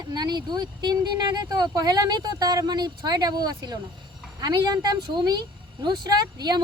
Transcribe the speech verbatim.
মানে দুই তিন দিন আগে তো পহেলামেই তো তার মানে ছয় ডাবু আসিল না। আমি জানতাম সৌমি, নুসরাত, রিয়া।